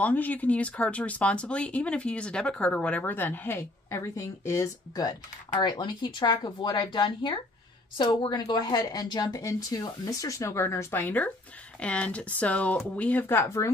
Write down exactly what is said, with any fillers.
long as you can use cards responsibly, even if you use a debit card or whatever, then hey, everything is good. All right, let me keep track of what I've done here. So we're going to go ahead and jump into Mister Snowgardener's binder. And so we have got Vroom